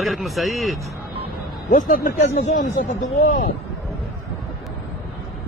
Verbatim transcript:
عليكم سعيد. وصلت مركز مازون صوت الدوار.